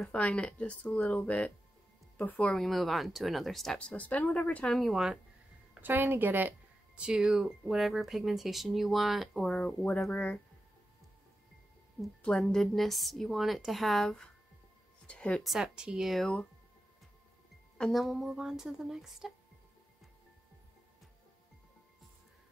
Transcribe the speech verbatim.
refine it just a little bit before we move on to another step. So spend whatever time you want trying to get it to whatever pigmentation you want or whatever blendedness you want it to have. It's up to you. And then we'll move on to the next step.